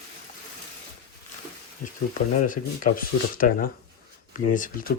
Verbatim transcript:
इसके ऊपर ना जैसे कप्स रखता है ना पीने से, बिल्कुल